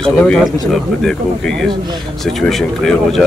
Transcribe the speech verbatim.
देखो कि ये सिचुएशन क्लियर हो जाए।